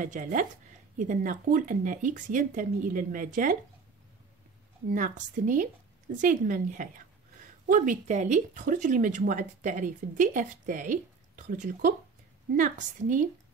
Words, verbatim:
مجالات. إذا نقول أن إكس ينتمي إلى المجال ناقص اثنين زائد ما النهاية، وبالتالي تخرج لي مجموعة التعريف دي اف تاعي تخرج لكم ناقص اثنين